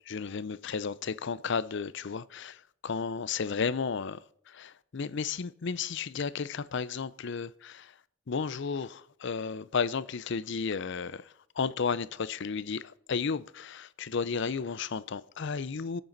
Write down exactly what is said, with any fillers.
Je ne vais me présenter qu'en cas de, tu vois, quand c'est vraiment. euh, Mais, mais si, même si tu dis à quelqu'un, par exemple, euh, bonjour, euh, par exemple, il te dit euh, Antoine et toi tu lui dis Ayoub, tu dois dire Ayoub en chantant Ayoub.